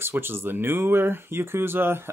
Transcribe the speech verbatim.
which is the newer Yakuza.